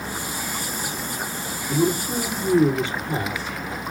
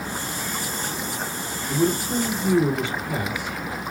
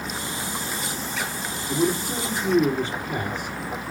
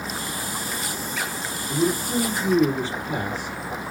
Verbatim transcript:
The improved view of this path